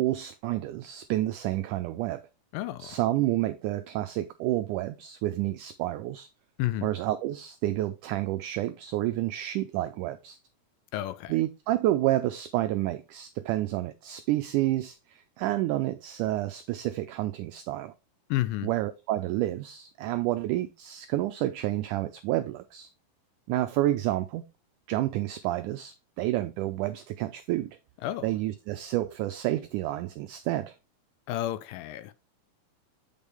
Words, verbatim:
all spiders spin the same kind of web. Oh. Some will make the classic orb webs with neat spirals, hmm whereas others, they build tangled shapes or even sheet-like webs. Oh, okay. The type of web a spider makes depends on its species and on its uh, specific hunting style. hmm Where a spider lives and what it eats can also change how its web looks. Now, for example, jumping spiders, they don't build webs to catch food. They Oh, use their silk for safety lines instead. okay.